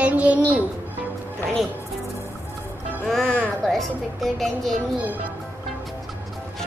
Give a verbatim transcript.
Dan Jenny. Tengok ni. Ha, aku rasa Peter dan Jenny.